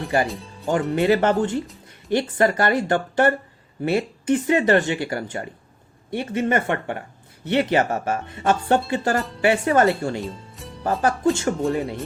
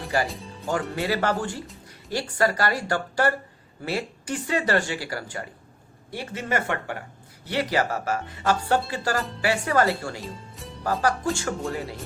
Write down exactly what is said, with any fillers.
अधिकारी और मेरे बाबूजी एक सरकारी दफ्तर में तीसरे दर्जे के कर्मचारी। एक दिन मैं फट पड़ा, ये क्या पापा, आप सबकी तरह पैसे वाले क्यों नहीं हो? पापा कुछ बोले नहीं।